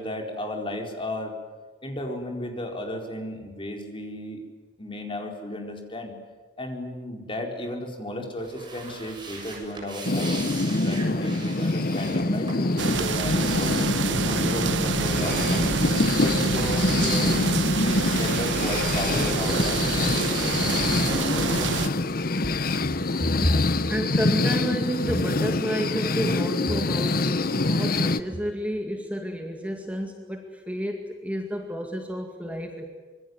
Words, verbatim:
that our lives are interwoven with the others in ways we may never fully understand, and that even the smallest choices can shape future beyond our sight. Learning to make this understanding right today and important not just for the outcome, but for the better quality of our lives. And sometimes I think the butterfly effect is also about not necessarily it's a religious sense, but faith is the process of life